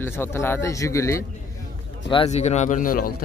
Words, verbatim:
sotiladi. Jiguli Vaz yigirma bir nol olti.